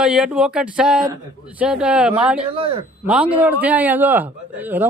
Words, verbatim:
advocate સાહેબ set Mangrol થી અહીંયા જો